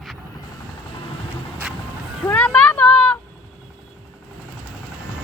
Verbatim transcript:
সোনা বাবু